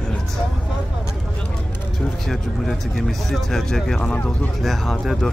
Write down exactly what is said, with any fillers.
Evet. Türkiye Cumhuriyeti gemisi T C G Anadolu L H D dört